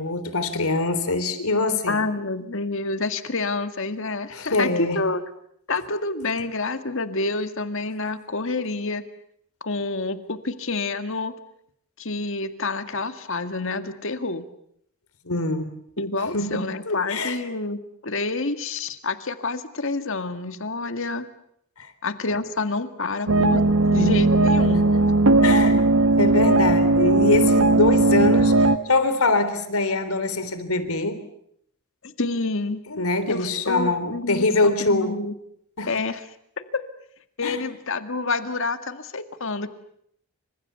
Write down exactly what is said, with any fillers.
Junto com as crianças. E você? Ai, meu Deus, as crianças, né? Aqui É. tô, tá tudo bem, graças a Deus, também na correria com o pequeno que tá naquela fase, né, do terror. Hum. Igual o seu, né? Quase três, aqui é quase três anos. Olha, a criança não para por jeito nenhum. É verdade. E esses dois anos, já ouviu falar que isso daí é a adolescência do bebê, Sim, né? Que eu eles chamam soube Terrível sobre. Two. É, ele tá, du- vai durar até não sei quando.